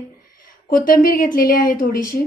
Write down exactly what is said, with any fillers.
कोथिंबीर घेतलेली आहे थोडीशी,